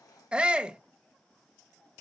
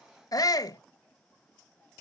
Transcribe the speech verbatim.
Hey!